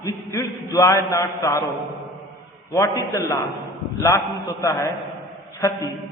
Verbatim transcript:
which its joy not sorrow. What is the loss? Loss means होता है क्षति.